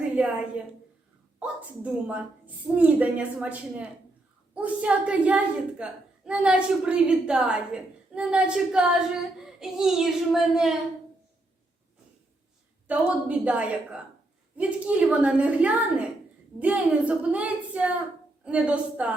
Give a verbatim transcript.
хиляє. От дума, снідання смачне. Усяка ягідка неначе привітає, неначе каже: їж мене. Та от біда яка. Відкіль вона не гляне, де не зупнеться, не достане.